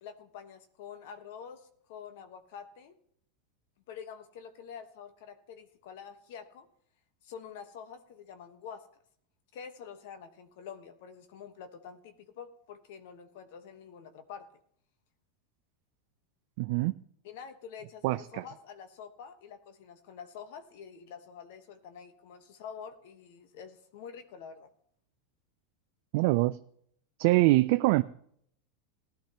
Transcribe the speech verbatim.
la acompañas con arroz, con aguacate, pero digamos que lo que le da el sabor característico al ajiaco son unas hojas que se llaman guascas, que solo se dan acá en Colombia, por eso es como un plato tan típico, porque no lo encuentras en ninguna otra parte. Uh-huh. Y nada, y tú le echas las hojas a la sopa y la cocinas con las hojas, y, y las hojas le sueltan ahí como su sabor, y es muy rico, la verdad. Mira vos. Che, ¿y qué comen